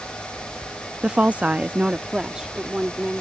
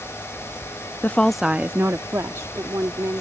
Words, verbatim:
The falsi is not of flesh, but one of men.